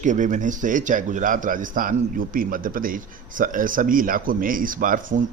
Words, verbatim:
के विभिन्न हिस्से चाहे गुजरात, राजस्थान, यूपी, मध्य प्रदेश सभी इलाकों में इस बार फूंक